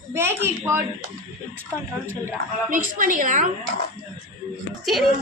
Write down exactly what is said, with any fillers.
Baking powder mix பண்ணுறோன்னு சொல்கிறேன். Mix பண்ணிக்கலாம். சரி.